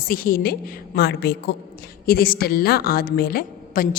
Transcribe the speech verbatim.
ಸಿಹಿನೇ ಮಾಡಬೇಕು. ಇದಿಷ್ಟೆಲ್ಲ ಆದಮೇಲೆ ಪಂಚ